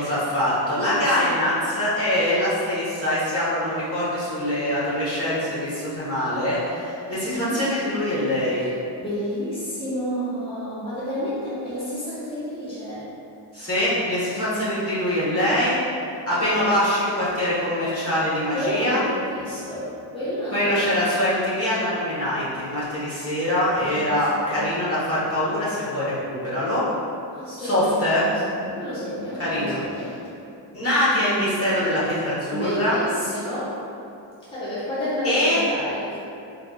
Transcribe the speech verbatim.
Cosa ha fatto? La Gainax è la stessa, e si aprono ricordi sulle adolescenze vissute male, le situazioni di lui e lei. Bellissimo, ma veramente è la stessa attrice. Sì, le situazioni di lui e lei, appena lasci il quartiere commerciale di magia. Quello, Quello c'era su M T V alla Night, martedì sera, era carino da far paura, se vuoi recuperalo. Software, carino. Nadia e il mistero della pietra azzurra. E